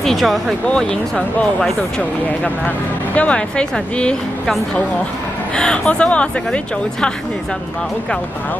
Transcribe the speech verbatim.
至再去嗰個影相嗰個位度做嘢咁樣，因為非常之咁肚餓。我想話食嗰啲早餐其實唔係好夠飽。